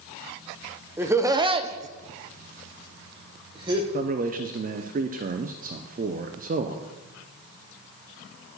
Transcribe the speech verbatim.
Some relations demand three terms, some four, and so on.